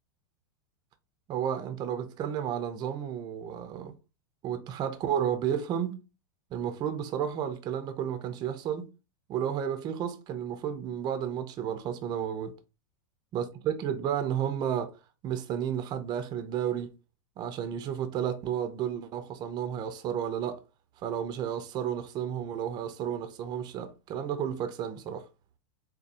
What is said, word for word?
هو انت لو بتتكلم على نظام و... واتحاد كورة بيفهم، المفروض بصراحة الكلام ده كله ما كانش يحصل. ولو هيبقى فيه خصم كان المفروض من بعد الماتش يبقى الخصم ده موجود. بس فكرة بقى ان هما مستنيين لحد اخر الدوري عشان يشوفوا الثلاث نقط دول لو خصمناهم هيأثروا ولا لأ، فلو مش هيأثروا نخصمهم ولو هيأثروا نخصمهمش، الكلام ده كله فاكسان بصراحة.